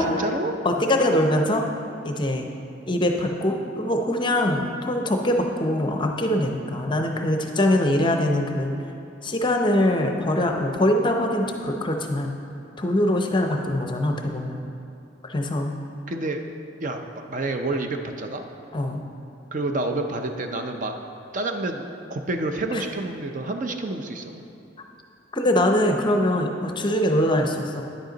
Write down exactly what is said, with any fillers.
진짜로? 어, 띠까띠까 놀면서 이제 이백 받고, 뭐 그냥 돈 적게 받고 아끼면 되니까. 나는 그 직장에서 일해야 되는 그 시간을 버려, 뭐 버린다고 하긴 좀 그- 그렇지만 돈으로 시간을 바꾸는 거잖아, 어떻게 보면. 그래서, 근데 야 마- 만약에 월 이백 받잖아? 어, 그리고 나 오백 받을 때 나는 막 짜장면 곱빼기로 세 번 시켜 먹는데 넌 한 번 시켜 먹을 수 있어. 근데 나는 그러면 막 주중에 놀러 다닐 수 있어.